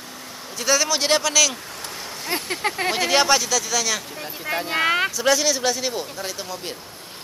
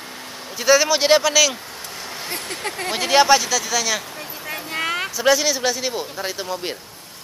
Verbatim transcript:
Cita-cita mau jadi apa, Neng? Mau jadi apa cita-citanya? Cita-citanya. Sebelah sini, sebelah sini, Bu. Ntar itu mobil.